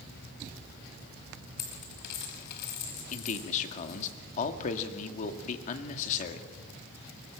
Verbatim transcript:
Indeed, Mister Collins, all praise of me will be unnecessary.